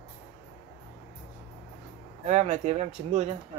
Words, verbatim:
Em em này thì em chín mươi nhá.